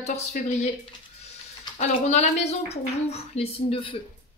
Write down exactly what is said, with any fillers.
quatorze février. Alors, on a la maison pour vous, les signes de feu.